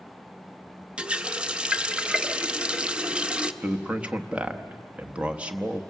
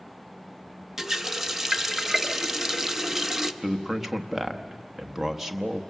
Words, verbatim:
So the prince went back and brought some more